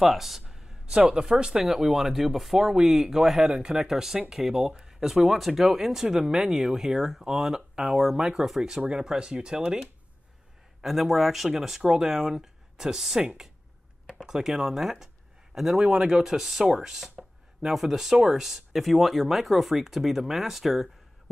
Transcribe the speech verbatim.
fuss. So the first thing that we want to do before we go ahead and connect our sync cable is we want to go into the menu here on our MicroFreak. So we're going to press Utility, and then we're actually going to scroll down to Sync. Click in on that, and then we want to go to Source. Now for the source, if you want your MicroFreak to be the master,